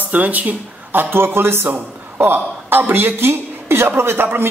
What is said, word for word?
bastante a tua coleção. Ó, abrir aqui e já aproveitar para me